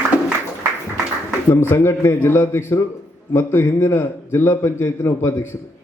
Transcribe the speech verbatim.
ನಮ್ಮ ಸಂಘಟನೆಯ ಜಿಲ್ಲಾಧ್ಯಕ್ಷರು ಮತ್ತು ಹಿಂದಿನ ಜಿಲ್ಲಾ ಪಂಚಾಯತಿನ ಉಪಾಧ್ಯಕ್ಷರು.